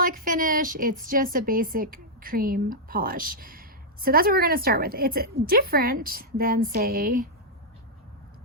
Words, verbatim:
finish. It's just a basic cream polish. So that's what we're going to start with. It's different than, say,